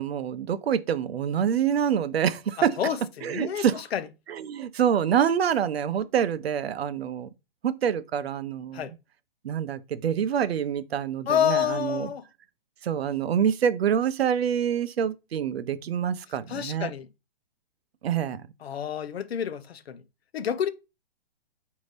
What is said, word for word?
もうどこ行っても同じなので、あ、なんか、そうっすよね、そう。確かに。そう、なんならね、ホテルであの、ホテルからあの、はい。なんだっけ、デリバリーみたいのあでね、あの、あ。そう、あの、お店グローシャリーショッピングできますからね。確かに。ええ。ああ、言われてみれば確かに。え、逆に